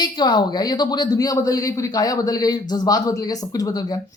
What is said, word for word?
क्या हो गया, ये तो पूरी दुनिया बदल गई, पूरी काया बदल गई, जज्बात बदल गए, सब कुछ बदल गया।